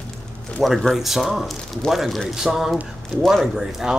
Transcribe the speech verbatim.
What a great song. What a great song. What a great album.